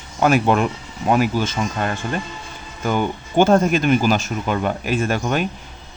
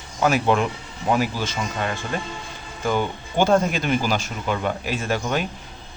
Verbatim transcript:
অনেক বড় অনেকগুলো সংখ্যা আসলে। তো কোথা থেকে তুমি গোনা শুরু করবা? এই যে দেখো ভাই